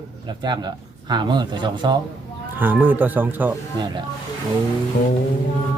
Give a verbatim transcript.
รับจ้างก็ห้ามื้อต่อสองซอกห้ามื้อต่อสองซอกนี่แหละโอ้